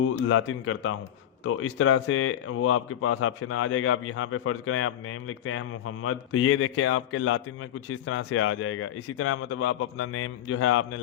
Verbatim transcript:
लातिन करता हूँ। तो इस तरह से वो आपके पास ऑप्शन आ जाएगा। आप यहाँ पे फ़र्ज़ करें आप नेम लिखते हैं मोहम्मद, तो ये देखें आपके लातिन में कुछ इस तरह से आ जाएगा। इसी तरह मतलब आप अपना नेम जो है आपने